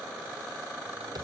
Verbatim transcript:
(no speech)